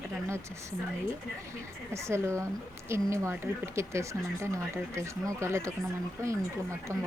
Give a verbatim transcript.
Run వచ్చేస్తున్నాయి. అసలు ఎన్ని వాటర్ ఇప్పటికి ఎత్తేసినామంటే అన్ని వాటర్ ఎత్తేసినాము. ఒకవేళ ఎత్తుకున్నాం అనుకో ఇంట్లో మొత్తం